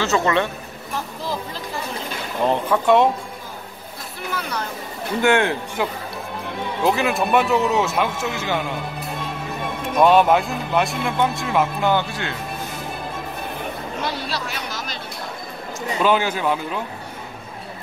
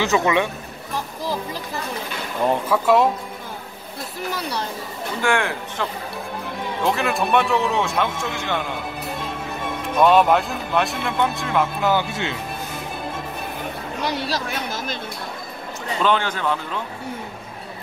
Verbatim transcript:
무슨 초콜릿? 아, 그거 블랙 초콜릿. 어, 카카오? 어, 그 쓴맛 나요. 근데 진짜 여기는 전반적으로 자극적이지가 않아. 아, 맛있, 맛있는 빵집이 맞구나, 그치? 난 이게 가장 마음에 든다. 그래. 브라우니가 제일 마음에 들어? 응.